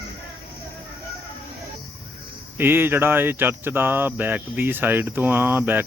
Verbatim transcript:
ਇਹ ਜਿਹੜਾ ਇਹ ਚਰਚ ਦਾ ਬੈਕ ਦੀ ਸਾਈਡ ਤੋਂ ਆ, ਬੈਕ